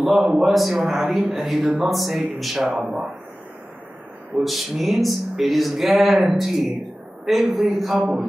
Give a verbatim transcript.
Allah wasi'un alim, and he did not say insha'Allah, which means it is guaranteed every couple